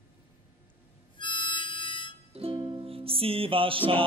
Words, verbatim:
Sie war schwarz.